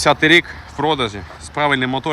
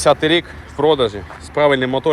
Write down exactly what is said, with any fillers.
Десятий рік в продажі з правильним мотором.